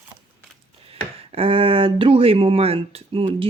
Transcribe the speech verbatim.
Е, другий момент, ну,